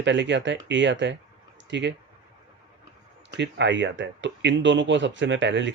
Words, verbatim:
पहले क्या आता है, ए आता है, ठीक है, फिर आई आता है। तो इन दोनों को सबसे मैं पहले लिख